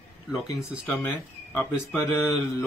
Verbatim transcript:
locking system है, आप इस पर